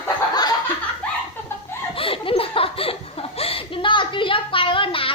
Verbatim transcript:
cái nọ cái nọ chưa dắt quay quá nè